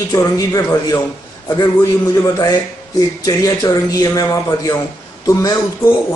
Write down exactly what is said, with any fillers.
चौरंगी पे फंस गया हूँ, अगर वो ये मुझे बताए कि चरिया चौरंगी है, मैं वहाँ फंस गया हूँ, तो मैं उसको